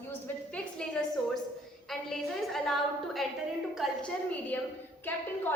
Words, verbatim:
used with fixed laser source, and laser is allowed to enter into culture medium kept in